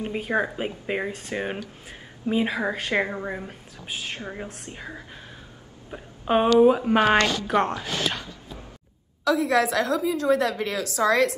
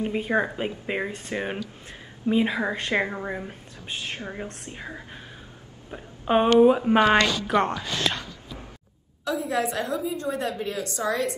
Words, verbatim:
gonna be here like very soon. Me and her sharing a room, so I'm sure you'll see her. But oh my gosh. Okay guys, I hope you enjoyed that video. Sorry it's